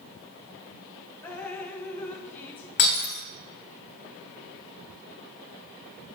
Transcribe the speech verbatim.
(no speech)